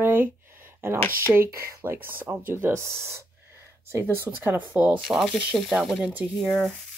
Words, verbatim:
and I'll shake, like, I'll do this. Say this one's kind of full, so I'll just shake that one into here.